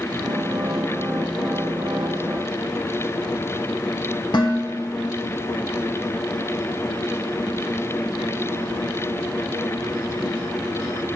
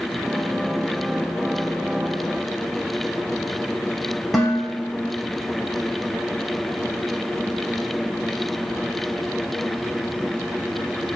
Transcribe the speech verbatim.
(no speech)